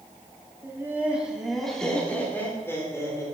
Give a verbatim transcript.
(no speech)